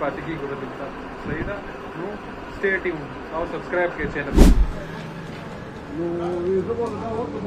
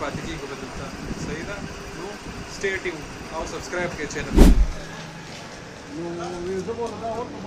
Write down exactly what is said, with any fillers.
Fatiki Gobedulta. Saida, no, stay tuned. Now subscribe to the channel.